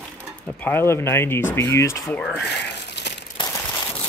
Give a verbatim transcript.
the pile of nineties be used for?